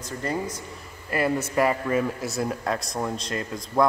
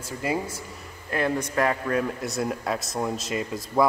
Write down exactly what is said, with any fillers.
Dings, and this back rim is in excellent shape as well.